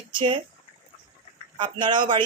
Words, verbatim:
আপনারাও বাড়ি